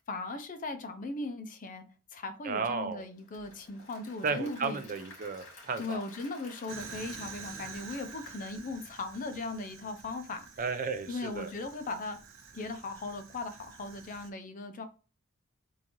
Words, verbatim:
反而是在长辈面前才会有这样的哦。一个情况，就我在乎真的会他们的一个看对，我法。真的会收得非常非常干净，我也不可能用藏的这样的一套方法。哎，对，是的。我觉得会把它叠得好好的，挂得好好的这样的一个状